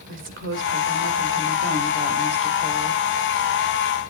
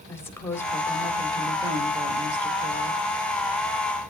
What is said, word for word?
I suppose probably nothing can be done about Mister Paul.